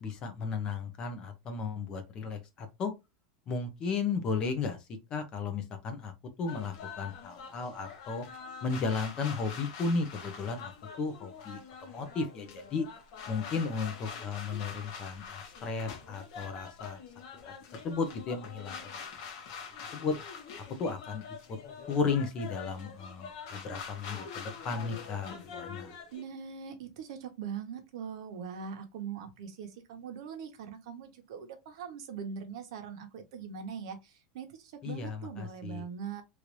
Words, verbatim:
bisa menenangkan atau membuat rileks? Atau mungkin boleh nggak sih Kak kalau misalkan aku tuh melakukan hal-hal atau menjalankan hobiku nih, kebetulan aku tuh hobi otomotif ya. Jadi mungkin untuk eh, menurunkan eh, stres atau rasa sakit hati tersebut gitu ya, menghilangkan rasa sakit hati tersebut, aku tuh akan ikut touring sih dalam eh, beberapa minggu ke depan nih Kak. Gimana? Nah, itu cocok banget loh. Wah, aku mau apresiasi kamu dulu nih karena kamu juga udah paham sebenarnya saran aku itu gimana ya. Nah, itu cocok Iya, banget tuh, boleh makasih. banget.